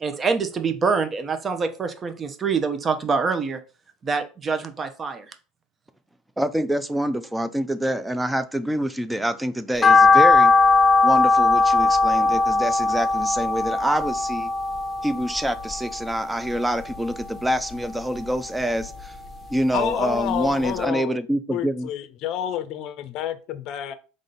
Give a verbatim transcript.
and its end is to be burned, and that sounds like First Corinthians three that we talked about earlier, that judgment by fire. I think that's wonderful. I think that that, and I have to agree with you that I think that that is very wonderful what you explained there, because that's exactly the same way that I would see Hebrews chapter six, and I, I hear a lot of people look at the blasphemy of the Holy Ghost as, you know, oh, um, one is unable to be forgiven. Y'all are going back to back